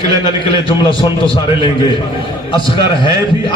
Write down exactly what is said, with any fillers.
निकले न निकले जुमला सुन तो सारे लेंगे। असगर है भी